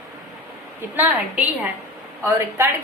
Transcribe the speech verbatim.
कितना हट्टी है और कड़